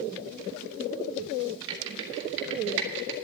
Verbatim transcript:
(no speech)